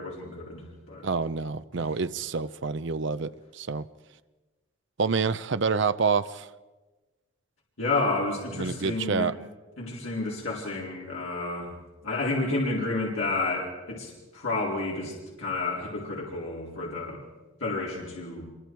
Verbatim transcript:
wasn't good. But... Oh no, no, it's so funny. You'll love it. So, well, man, I better hop off. Yeah, it was interesting. It's been a good chat. Interesting discussing. Uh, I, I think we came to agreement that it's probably just kind of hypocritical for the Federation to